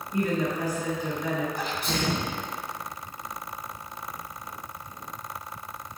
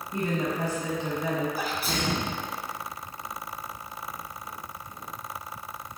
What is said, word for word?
Even the president of Venice.